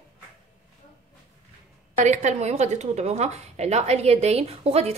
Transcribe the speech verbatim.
الطريقه المهم غادي توضعوها على اليدين وغادي